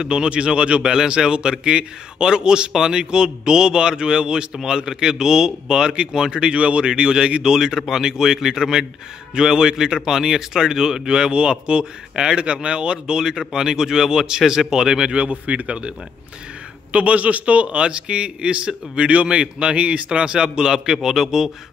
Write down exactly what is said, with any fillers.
दोनों चीज़ों का जो बैलेंस है वो करके और उस पानी को दो बार जो है वो इस्तेमाल करके दो बार की क्वांटिटी जो है वो रेडी हो जाएगी। दो लीटर पानी को एक लीटर में जो है वो एक लीटर पानी एक्स्ट्रा जो, जो है वो आपको ऐड करना है और दो लीटर पानी को जो है वो अच्छे से पौधे में जो है वो फीड कर देना है। तो बस दोस्तों आज की इस वीडियो में इतना ही। इस तरह से आप गुलाब के पौधों को